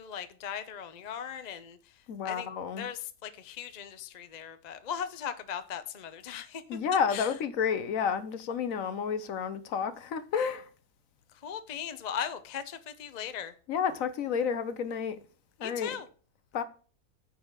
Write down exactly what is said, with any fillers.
like dye their own yarn, and wow. I think there's like a huge industry there, but we'll have to talk about that some other time. Yeah, that would be great. Yeah, just let me know. I'm always around to talk. Cool beans. Well, I will catch up with you later. Yeah, talk to you later. Have a good night. You All right. too. Bye.